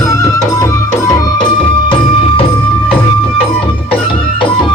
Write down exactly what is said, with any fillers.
(no speech)